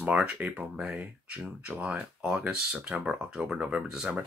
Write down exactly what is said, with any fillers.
March, April, May, June, July, August, September, October, November, December.